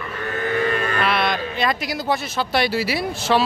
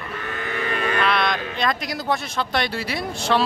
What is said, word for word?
আর এই হাটটি কিন্তু বসে সপ্তাহে দুই দিন,